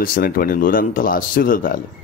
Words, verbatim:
చేసినటువంటి నిరంతర ఆశీర్వాదాలు